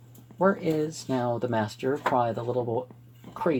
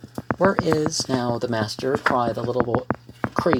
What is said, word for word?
Where is now the master? Cried the little boy,